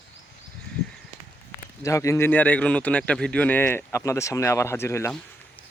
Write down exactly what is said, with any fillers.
যাই হোক, engineer agro নতুন একটা ভিডিও নিয়ে আপনাদের সামনে আবার হাজির হইলাম।